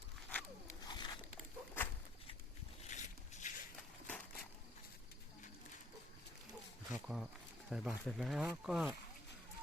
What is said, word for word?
เขาก็ใส่บาตรเสร็จแล้วก็